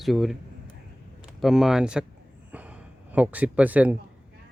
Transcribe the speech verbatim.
อยู่ประมาณสักหกสิบเปอร์เซ็นต์